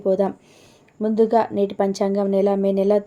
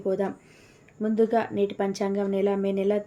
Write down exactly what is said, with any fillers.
పోదాం. ముందుగా నేటి పంచాంగం నెల మే నెల